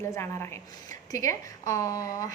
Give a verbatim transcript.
जाणार आहे. ठीक आहे.